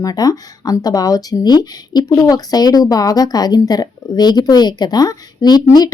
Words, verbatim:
అన్నమాట. అంత బాగా వచ్చింది. ఇప్పుడు ఒక సైడ్ బాగా కాగిన తర్వాత వేగిపోయాయి కదా, వీటిని